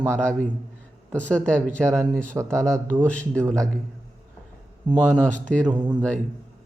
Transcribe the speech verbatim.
मारावी तसं त्या विचारांनी स्वतःला दोष देऊ लागे. मन अस्थिर होऊन जाई.